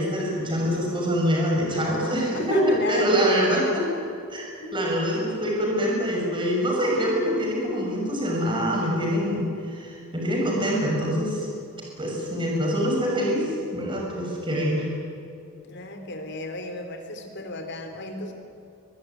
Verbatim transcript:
escuchando esas cosas nuevas de chavos. Pero la verdad, la verdad es que estoy contenta y estoy, no sé, creo que me tienen como muy entusiasmada, me tienen, me tienen contenta. Entonces, pues mientras uno esté feliz, ¿verdad? Pues que venga. Ah, que bien, oye, me parece súper bacán. Oye, entonces,